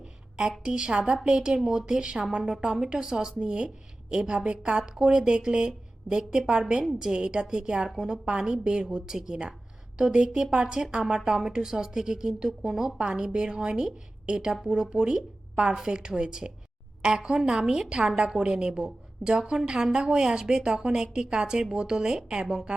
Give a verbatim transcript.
একটি সাদা প্লেটের মধ্যে সামান্য টমেটো সস নিয়ে এভাবে কাত করে দেখলে দেখতে পারবেন যে এটা থেকে আর কোনো পানি বের হচ্ছে কিনা। তো দেখতে পাচ্ছেন আমার টমেটো সস থেকে কিন্তু কোনো পানি বের হয়নি, এটা পুরোপুরি পারফেক্ট হয়েছে। এখন নামিয়ে ঠান্ডা করে নেব। যখন ঠান্ডা হয়ে আসবে তখন একটি কাচের বোতলে এবং